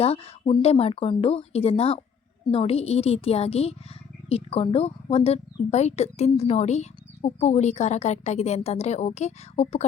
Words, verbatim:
ಉಂಡೆ ಮಾಡಿಕೊಂಡು ಇದನ್ನು ನೋಡಿ ಈ ರೀತಿಯಾಗಿ ಇಟ್ಕೊಂಡು ಒಂದು ಬೈಟ್ ತಿಂದು ನೋಡಿ ಉಪ್ಪು ಹುಳಿ ಖಾರ ಕರೆಕ್ಟಾಗಿದೆ ಅಂತಂದರೆ ಓಕೆ. ಉಪ್ಪು